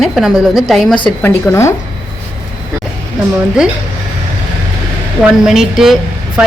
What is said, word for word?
இப்போ நம்ம இதில் வந்து டைமர் செட் பண்ணிக்கணும். நம்ம வந்து ஒன் மினிட்டு